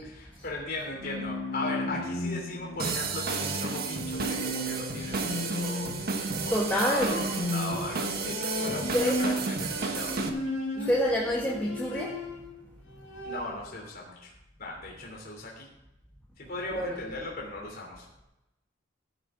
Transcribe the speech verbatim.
Pero entiendo, entiendo. A ver, aquí sí decimos, por ejemplo, que es un pincho que como que lo tiene todo. Total. ¿Ustedes, ¿Ustedes allá no dicen pichurria? No, no se usa mucho. Nah, de hecho, no se usa aquí. Sí podríamos entenderlo, pero no lo usamos.